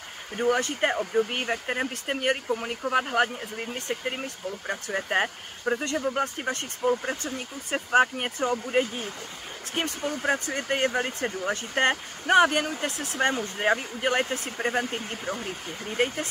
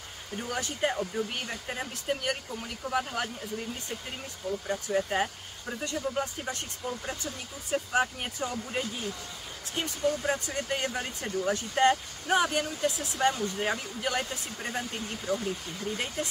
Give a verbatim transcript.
důležité období, ve kterém byste měli komunikovat hlavně s lidmi, se kterými spolupracujete, protože v oblasti vašich spolupracovníků se fakt něco bude dít. S kým spolupracujete je velice důležité. No a věnujte se svému zdraví, udělejte si preventivní prohlídky. Hlídejte